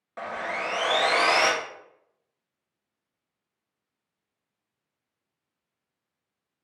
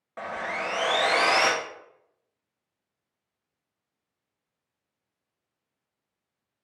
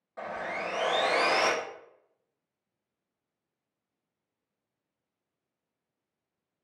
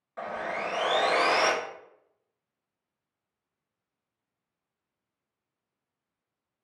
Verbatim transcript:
(no speech)